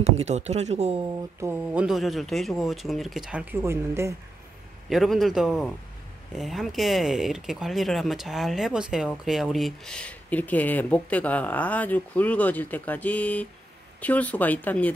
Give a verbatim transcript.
선풍기도 틀어주고 또 온도 조절도 해주고 지금 이렇게 잘 키우고 있는데, 여러분들도 예, 함께 이렇게 관리를 한번 잘 해보세요. 그래야 우리 이렇게 목대가 아주 굵어질 때까지 키울 수가 있답니다.